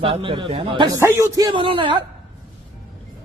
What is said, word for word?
बात करते हैं ना, सही होती है बनाना यार।